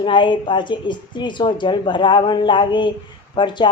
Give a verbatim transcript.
सुनाए पाछे स्त्री सो जल भरावन लागे। प्रचार